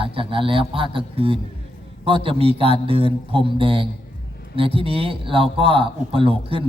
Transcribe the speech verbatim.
หลังจากนั้นแล้วภาคกลางคืนก็จะมีการเดินพรมแดงในที่นี้เราก็อุปโลกขึ้น